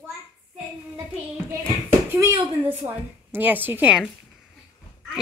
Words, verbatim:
What's in the pages? Can we open this one? Yes, you can.